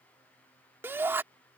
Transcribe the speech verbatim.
(no speech)